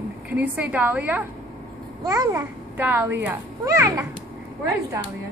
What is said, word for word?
Can you say Dahlia? Nana. Dahlia. Nana. Where is Dahlia?